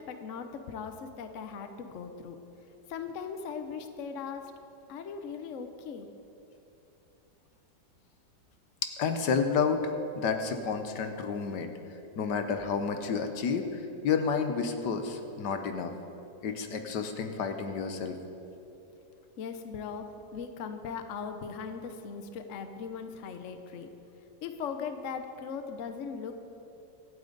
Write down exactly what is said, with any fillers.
but not the process that I had to go through. Sometimes I wish they'd asked, "Are you really okay?" And self doubt, that's a constant roommate. No matter how much you achieve, your mind whispers, not enough. It's exhausting fighting yourself. Yes, bro, we compare our behind the scenes to everyone's highlight reel. We forget that growth doesn't look